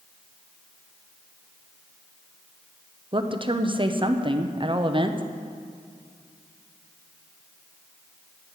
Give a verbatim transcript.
Look determined to say something, at all events.